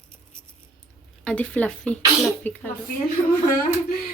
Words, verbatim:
అది fluffy fluffy కాదు.